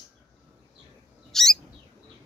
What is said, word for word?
(no speech)